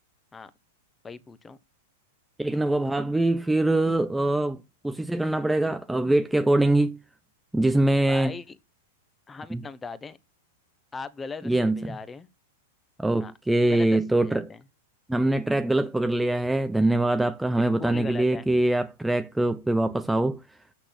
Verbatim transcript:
हाँ, वही पूछो। एक नवा भाग भी फिर अ, उसी से करना पड़ेगा वेट के अकॉर्डिंग ही, जिसमें भाई हम इतना बता दें, आप गलत ये रास्ते पे आंसर। जा रहे हैं। हाँ, गलत ओके, रास्ते तो पे ट्र, जाते हैं। हमने ट्रैक गलत पकड़ लिया है। धन्यवाद आपका हमें कोई बताने के लिए गलत है। कि आप ट्रैक पे वापस आओ।